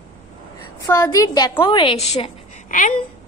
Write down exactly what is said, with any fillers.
for the decoration and